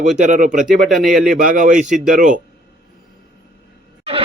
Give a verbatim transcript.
ಇತರರು ಪ್ರತಿಭಟನೆಯಲ್ಲಿ ಭಾಗವಹಿಸಿದ್ದರು.